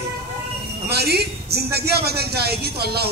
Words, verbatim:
हमारी जिंदगियां बदल जाएगी तो अल्लाह